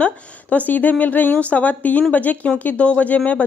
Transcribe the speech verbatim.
तो सीधे मिल रही हूँ सवा तीन बजे, क्योंकि दो बजे मैं